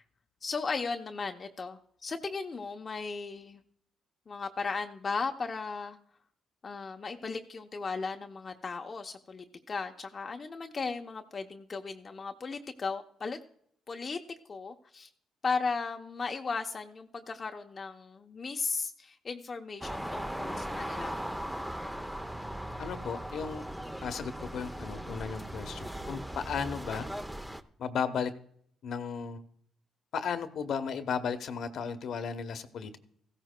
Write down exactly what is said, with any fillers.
So ayun naman ito, sa tingin mo may mga paraan ba para, ah, maibalik yung tiwala ng mga tao sa pulitika? Tsaka ano naman kaya yung mga puwedeng gawin ng mga pulitikaw palit politiko para maiwasan yung pagkakaroon ng misinformation tungkol sa kanila? Ano po, yung nasagot ko po yung ano, una yung question, kung paano ba mababalik ng paano po ba maibabalik sa mga tao yung tiwala nila sa pulitika?